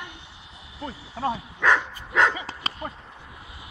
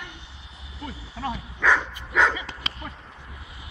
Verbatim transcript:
Uy, ano? Uy.